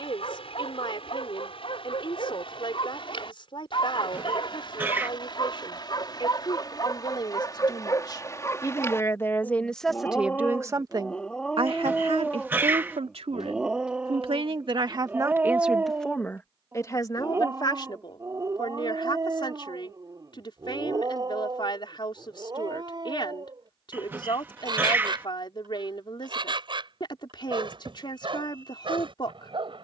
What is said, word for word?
is, in my opinion, an insult like that of a slight bow and a cursory salutation, a proof of unwillingness to do much, even where there is a necessity of doing something. I have had a third from Turin, complaining that I have not answered the former. It has now been fashionable, for near half a century, to defame and vilify the house of Stuart, and to exalt and magnify the reign of Elizabeth, at the pains to transcribe the whole book,